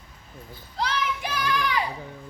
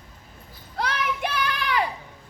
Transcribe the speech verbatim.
Haydi!